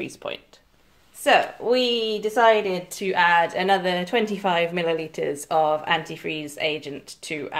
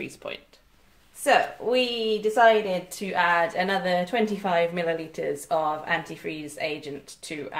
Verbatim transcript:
freeze point. So we decided to add another twenty-five milliliters of antifreeze agent to